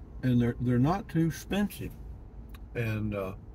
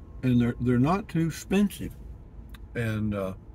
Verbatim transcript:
and they're they're not too expensive, and uh,